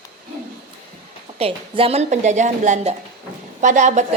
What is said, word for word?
Oke, zaman penjajahan Belanda. Pada abad